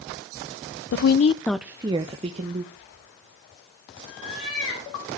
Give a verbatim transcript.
But we need not fear that we can lose.